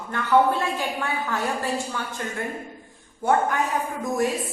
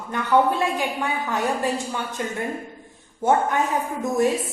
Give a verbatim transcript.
Now how will I get my higher benchmark, children? What I have to do is